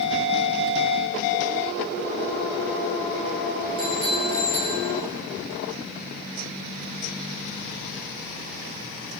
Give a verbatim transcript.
(no speech)